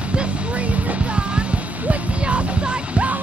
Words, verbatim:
The screen is on with the offside color.